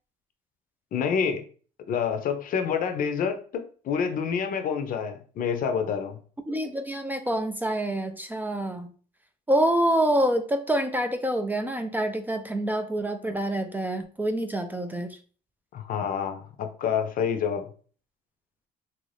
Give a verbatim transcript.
नहीं, ल- सबसे बड़ा डेजर्ट पूरे दुनिया में कौन सा है, मैं ऐसा बता रहा हूँ। पूरी दुनिया में कौन सा है? अच्छा। ओ, तब तो अंटार्कटिका हो गया ना। अंटार्कटिका ठंडा पूरा पड़ा रहता है, कोई नहीं जाता उधर। हाँ, आपका सही जवाब।